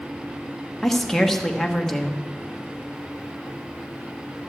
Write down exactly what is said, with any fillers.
I scarcely ever do.